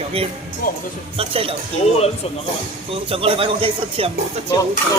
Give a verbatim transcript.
表面，哇，我都是三千九，好撚順啊今日。我上個禮拜講驚失潛，冇失潛。